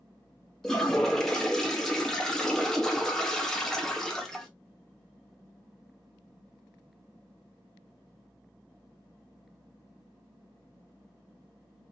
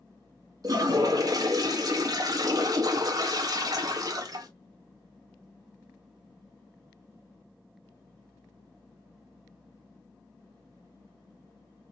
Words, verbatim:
(no speech)